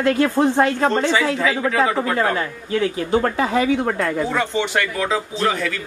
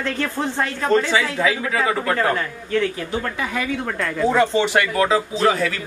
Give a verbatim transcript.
देखिए full size का बड़े साइज का दुपट्टा आपको मिलने वाला है। ये देखिए दुपट्टा हैवी दुपट्टा आएगा, पूरा फोर साइड बॉर्डर, पूरा हैवी